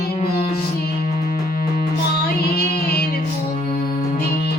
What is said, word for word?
বসে মায়ের মন্দির